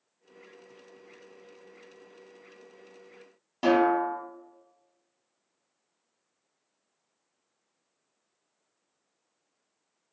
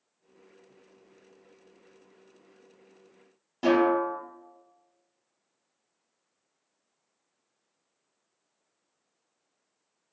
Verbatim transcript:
(no speech)